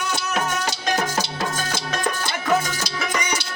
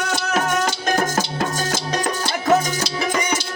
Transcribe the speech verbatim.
এখন